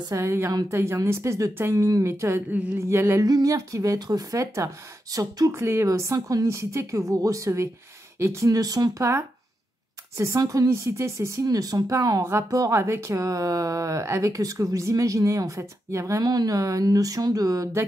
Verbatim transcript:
Il y, y a une espèce de timing, mais il y a la lumière qui va être faite sur toutes les euh, synchronicités que vous recevez et qui ne sont pas, ces synchronicités, ces signes ne sont pas en rapport avec, euh, avec ce que vous imaginez en fait. Il y a vraiment une, une notion de